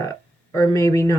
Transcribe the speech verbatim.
or maybe not.